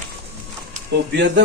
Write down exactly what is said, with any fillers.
O bir de